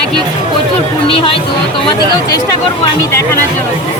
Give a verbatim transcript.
নাকি প্রচুর পূর্ণি হয়, তো তোমাদেরকেও চেষ্টা করবো আমি দেখানোর জন্য।